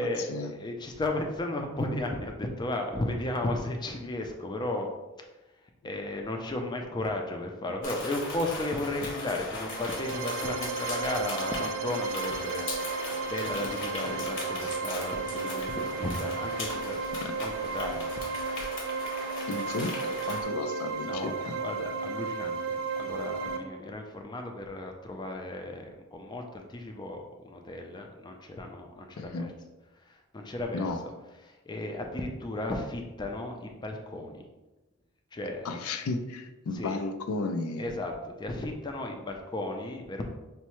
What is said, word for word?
E, e ci stavo pensando un po' di anni, ho detto ah, vediamo se ci riesco, però eh, non c'ho mai il coraggio per farlo. Però è un posto che vorrei visitare, se non partecipo attivamente alla gara, non sono, sarebbe bella da visitare anche questa possibilità, anche se molto cara. Sì, quanto costa? No, guarda, allucinante. Allora mi ero informato per trovare con molto anticipo un hotel, non c'erano, non c'era perso, non c'era perso. No. E addirittura affittano i balconi, cioè sì, balconi. Esatto, ti affittano i balconi per